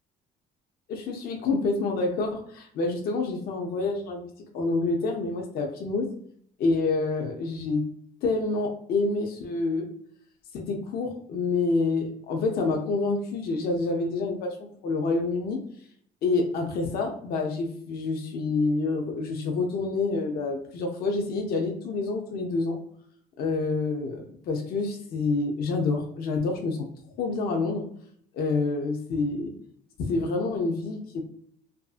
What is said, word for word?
Je suis complètement d'accord. Bah, justement, j'ai fait un voyage linguistique en Angleterre, mais moi, c'était à Plymouth. Et euh, j'ai tellement aimé ce... C'était court, mais en fait, ça m'a convaincue. J'ai- J'avais déjà une passion pour le Royaume-Uni. Et après ça, bah, j'ai, je suis, je suis retournée euh, bah, plusieurs fois. J'ai essayé d'y aller tous les ans, tous les deux ans. Euh, parce que c'est, j'adore, j'adore, je me sens trop bien à Londres. Euh, c'est, c'est vraiment une ville qui est